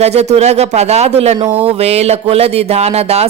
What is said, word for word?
గజతురగ పదాదులను వేల కొలది దాన దాస